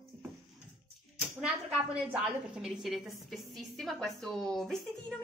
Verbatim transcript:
Un altro capo nel giallo, perché mi richiedete spessissimo, è questo vestitino